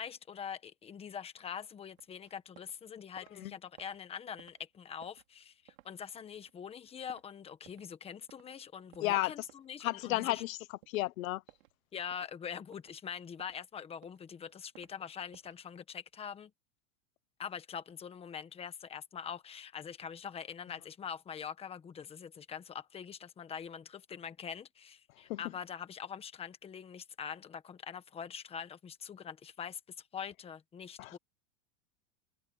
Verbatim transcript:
vielleicht oder in dieser Straße, wo jetzt weniger Touristen sind, die halten sich ja doch eher an den anderen Ecken auf und sagst dann, nee, ich wohne hier und okay, wieso kennst du mich und woher ja, kennst du mich? Ja, das hat und, sie dann und halt nicht so kapiert, ne? Ja, ja gut, ich meine, die war erstmal überrumpelt, die wird das später wahrscheinlich dann schon gecheckt haben. Aber ich glaube, in so einem Moment wärst du erstmal auch, also ich kann mich noch erinnern, als ich mal auf Mallorca war, gut, das ist jetzt nicht ganz so abwegig, dass man da jemanden trifft, den man kennt, aber da habe ich auch am Strand gelegen, nichts ahnt und da kommt einer freudestrahlend auf mich zugerannt. Ich weiß bis heute nicht, wo